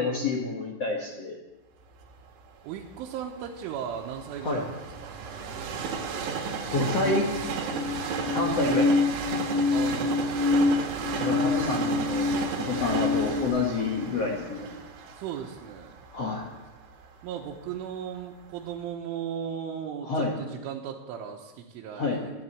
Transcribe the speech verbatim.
欲しいものに対して。おいっ子さんたちは何歳ぐらいですか？ごさい、さんさいぐらい。タツさんのお子さんは同じぐらいですね。そうですね。はい。まあ僕の子供もちょっと時間経ったら好き嫌い